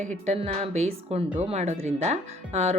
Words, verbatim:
ಹಿಟ್ಟನ್ನು ಬೇಯಿಸ್ಕೊಂಡು ಮಾಡೋದ್ರಿಂದ